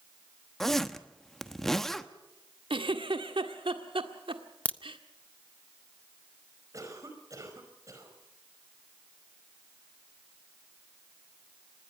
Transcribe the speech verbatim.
(no speech)